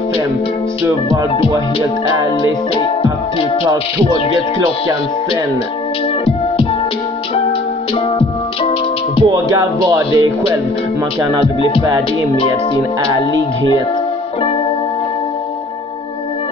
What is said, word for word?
fem. Så var då helt ärlig, säg att du tar tåget klockan sen. Våga vara dig själv, man kan aldrig bli färdig med sin ärlighet.